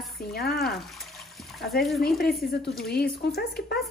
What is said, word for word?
assim, ah, às vezes nem precisa tudo isso. Confesso que passa